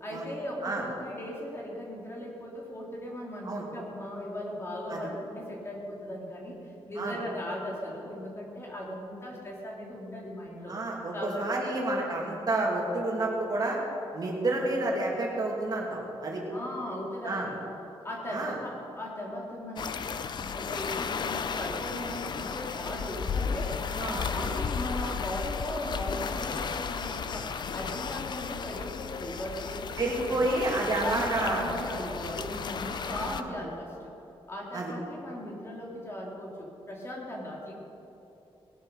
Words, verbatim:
అయితే ఒక three days సరిగ్గా నిద్ర లేకపోతే ఫోర్త్ డే మనం అనుకుంటాం ఇవాళ బాగా సెట్ అయిపోతుంది అని, కానీ నిద్ర రాదు అసలు. ఎందుకంటే అదంతా స్ట్రెస్ అనేది ఉంటుంది మైండ్ లో. ఒక్కోసారి మనకు అంత ఒత్తిడి ఉన్నప్పుడు కూడా నిద్ర మీద అది ఎఫెక్ట్ అవుతుంది అంటాం. అది అవుతుంది. ఆ తర్వాత ఆ తర్వాత పెరిగిపోయి అది అలాగా ఆ తర్వాత మనం నిద్రలోకి జారుకోవచ్చు ప్రశాంతంగా.